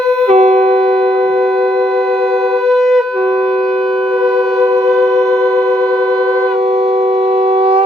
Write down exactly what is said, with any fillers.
(no speech)